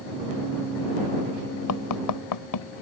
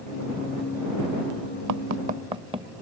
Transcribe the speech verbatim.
(no speech)